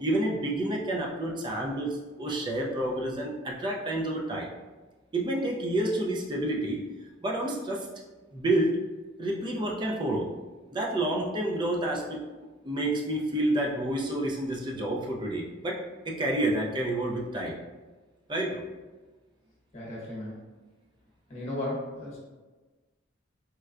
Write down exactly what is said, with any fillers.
Even a beginner can upload samples or share progress and attract clients over time. It may take years to reach stability, but once trust built, repeat work can follow. That long-term growth aspect makes me feel that voiceover isn't just a job for today, but a career that can evolve with time. Right? Yeah, definitely, man. And you know what? Uh,